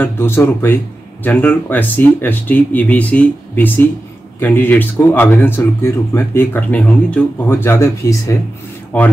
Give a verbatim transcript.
दो सौ रुपये general, S C, S T, E B C, B C candidates को आवेदन शुल्क के रूप में पे करने होंगे, जो बहुत ज़्यादा फीस है। और